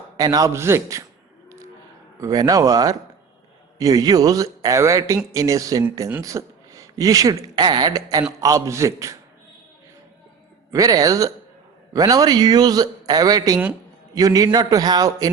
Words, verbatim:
an object. Whenever you use awaiting in a sentence, you should add an object. Whereas, whenever you use awaiting, you need not to have any